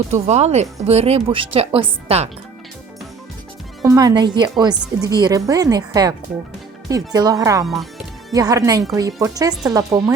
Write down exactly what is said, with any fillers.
Готували ви рибу ще ось так. У мене є ось дві рибини хеку, пів кілограма. Я гарненько її почистила, помила.